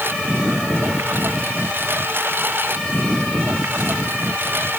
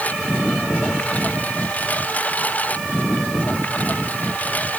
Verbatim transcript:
(no speech)